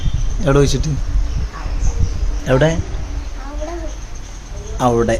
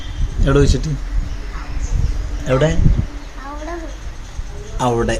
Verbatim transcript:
എവിടെ വെച്ചിട്ട്? എവിടെ? അവിടെ